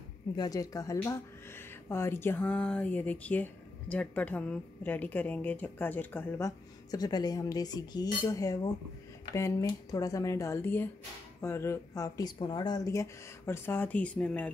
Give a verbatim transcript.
गाजर का हलवा। और यहाँ ये देखिए झटपट हम रेडी करेंगे गाजर का हलवा। सबसे पहले हम देसी घी जो है वो पैन में थोड़ा सा मैंने डाल दिया है और हाफ़ टी स्पून और डाल दिया है, और साथ ही इसमें मैं